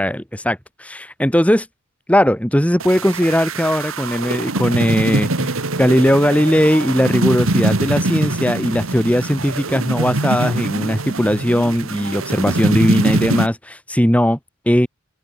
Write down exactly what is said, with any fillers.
él, exacto. Entonces, claro, entonces se puede considerar que ahora con, M- con eh, Galileo Galilei y la rigurosidad de la ciencia y las teorías científicas no basadas en una estipulación y observación divina y demás, sino